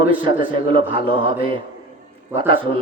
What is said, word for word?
ভবিষ্যতে সেগুলো ভালো হবে। কথা শুন।